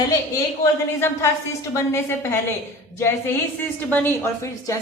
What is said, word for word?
पहले एक ऑर्गेनिज्म था सिस्ट बनने से पहले, जैसे ही सिस्ट बनी और फिर